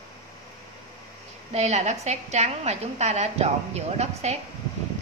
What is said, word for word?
Đây là đất sét trắng mà chúng ta đã trộn giữa đất sét